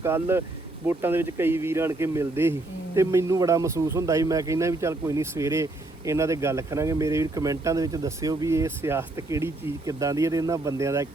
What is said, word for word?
ਕੱल ਵੋਟਾਂ ਦੇ ਵਿੱਚ ਕਈ ਵੀਰ ਆਣ ਕੇ ਮਿਲਦੇ ਸੀ ਤੇ ਮੈਨੂੰ ਬੜਾ ਮਹਿਸੂਸ ਹੁੰਦਾ ਸੀ। ਮੈਂ ਕਹਿੰਦਾ ਵੀ ਚੱਲ ਕੋਈ ਨਹੀਂ ਸਵੇਰੇ ਇਹਨਾਂ ਦੇ ਗੱਲ ਕਰਾਂਗੇ। ਮੇਰੇ ਵੀਰ ਕਮੈਂਟਾਂ ਦੇ ਵਿੱਚ ਦੱਸਿਓ ਵੀ ਇਹ ਸਿਆਸਤ ਕਿਹੜੀ ਚੀਜ਼ ਕਿੱਦਾਂ ਦੀ ਹੈ ਤੇ ਇਹਨਾਂ ਬੰਦਿਆਂ ਦਾ